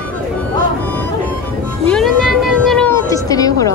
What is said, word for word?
ニョロニョロニョロってしてるよ、ほら。